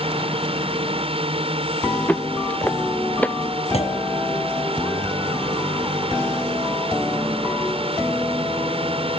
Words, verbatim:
(no speech)